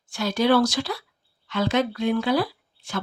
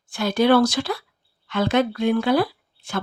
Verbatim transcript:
সাইডের অংশটা হালকা গ্রিন কালার